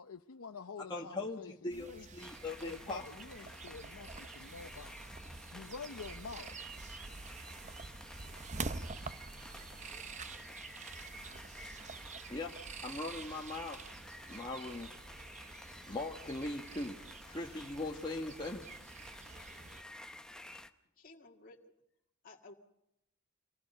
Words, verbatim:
If you want to hold I done told you the O C of the apostle. You ain't said nothing to nobody. You run your mouth. Yeah, I'm running my mouth. My room. Mark can leave too. Christy, you want to say anything? Can't remember it. I, I